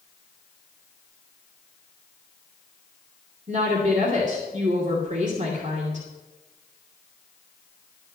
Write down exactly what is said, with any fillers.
Not a bit of it. You overpraise my kind.